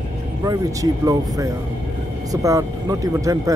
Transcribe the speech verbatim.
Very cheap, low fare. It's about not even ten pence.